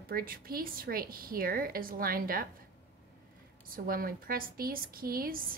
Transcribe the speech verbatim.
bridge piece right here is lined up. So when we press these keys,